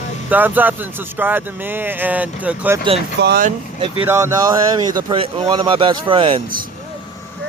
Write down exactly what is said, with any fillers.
Thumbs up and subscribe to me and to Clifton Fun. If you don't know him, he's a pretty, one of my best friends.